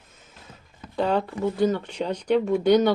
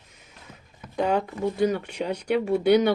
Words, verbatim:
Так, будинок щастя, будинок